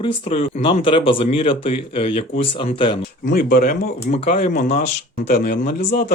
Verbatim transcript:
пристрою нам треба заміряти якусь антенну. Ми беремо, вмикаємо наш антенний аналізатор.